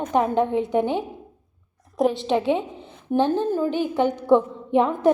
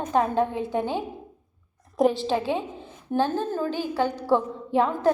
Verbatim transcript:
ತಾಂಡ ಹೇಳ್ತಾನೆ ಶ್ರೇಷ್ಠಗೆ, ನನ್ನನ್ನು ನೋಡಿ ಕಲ್ತ್ಕೋ, ಯಾವ ಥರ